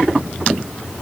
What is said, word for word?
(no speech)